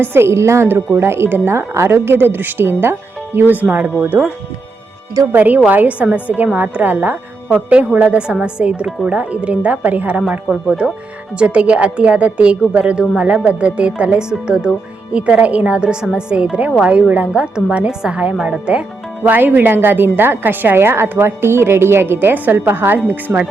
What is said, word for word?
ಸಮಸ್ಯೆ ಇಲ್ಲ ಅಂದರೂ ಕೂಡ ಇದನ್ನು ಆರೋಗ್ಯದ ದೃಷ್ಟಿಯಿಂದ ಯೂಸ್ ಮಾಡ್ಬೋದು. ಇದು ಬರೀ ವಾಯು ಸಮಸ್ಯೆಗೆ ಮಾತ್ರ ಅಲ್ಲ, ಹೊಟ್ಟೆ ಹುಳದ ಸಮಸ್ಯೆ ಇದ್ರೂ ಕೂಡ ಇದರಿಂದ ಪರಿಹಾರ ಮಾಡ್ಕೊಳ್ಬೋದು. ಜೊತೆಗೆ ಅತಿಯಾದ ತೇಗು ಬರೋದು, ಮಲಬದ್ಧತೆ, ತಲೆ ಸುತ್ತೋದು ಈ ಥರ ಏನಾದರೂ ಸಮಸ್ಯೆ ಇದ್ದರೆ ವಾಯು ವಿಳಂಗ ತುಂಬಾ ಸಹಾಯ ಮಾಡುತ್ತೆ. ವಾಯು ವಿಳಂಗದಿಂದ ಕಷಾಯ ಅಥವಾ ಟೀ ರೆಡಿಯಾಗಿದೆ. ಸ್ವಲ್ಪ ಹಾಲು ಮಿಕ್ಸ್ ಮಾಡಿ